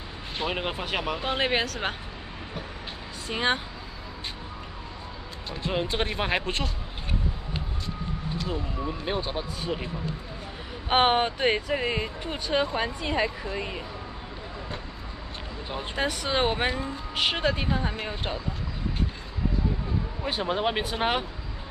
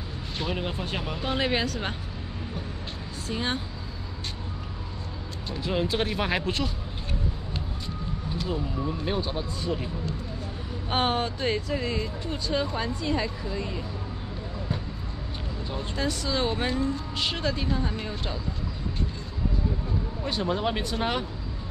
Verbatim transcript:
左右那个方向吗？往那边是吧？行啊。反正这个地方还不错，就是我们没有找到吃的地方。哦、呃，对，这里驻车环境还可以，但是我们吃的地方还没有找到。为什么在外面吃呢？